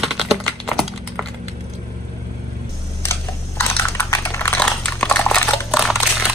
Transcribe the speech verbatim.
(no speech)